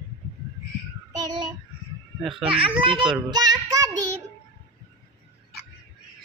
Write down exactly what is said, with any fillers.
এখন কি করব? টাকা দিন।